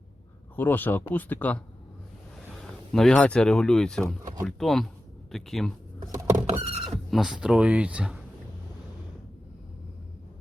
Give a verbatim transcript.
Хороша акустика. Навігація регулюється пультом таким, настроюється.